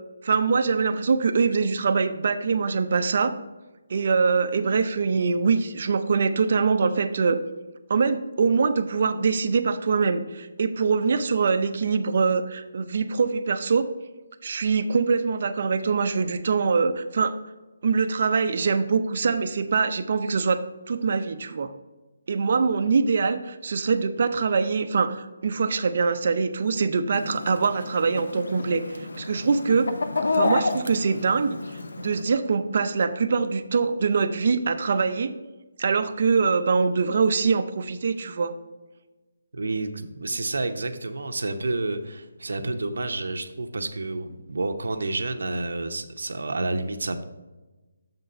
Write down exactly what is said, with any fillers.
Enfin, moi, j'avais l'impression que eux, ils faisaient du travail bâclé. Moi, j'aime pas ça. Et, euh, et bref, il, oui, je me reconnais totalement dans le fait, euh, en même, au moins de pouvoir décider par toi-même. Et pour revenir sur euh, l'équilibre euh, vie pro, vie perso, je suis complètement d'accord avec toi. Moi, je veux du temps. Enfin, euh, le travail, j'aime beaucoup ça, mais c'est pas, j'ai pas envie que ce soit toute ma vie, tu vois. Et moi, mon idéal, ce serait de pas travailler, enfin, une fois que je serais bien installée et tout, c'est de pas avoir à travailler en temps complet. Parce que je trouve que, enfin, moi, je trouve que c'est dingue de se dire qu'on passe la plupart du temps de notre vie à travailler, alors que, euh, ben, on devrait aussi en profiter, tu vois. Oui, c'est ça exactement. C'est un peu, c'est un peu dommage, je trouve, parce que bon, quand on est jeune, euh, ça, à la limite, ça